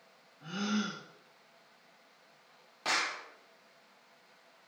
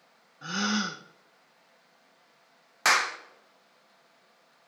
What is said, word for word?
(no speech)